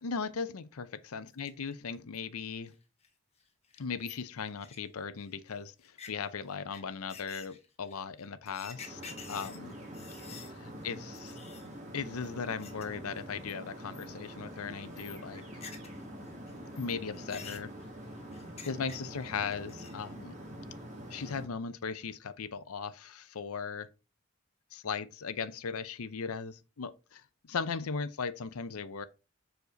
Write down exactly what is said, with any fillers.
No, it does make perfect sense, and I do think maybe maybe she's trying not to be a burden because we have relied on one another a lot in the past. Um, it's it's just that I'm worried that if I do have that conversation with her and I do, like, maybe upset her, because my sister has, um, she's had moments where she's cut people off for slights against her that she viewed as, well, sometimes they weren't slights, sometimes they were